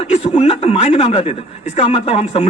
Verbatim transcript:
इस उन्नत मायने में हम रहते थे। इसका मतलब हम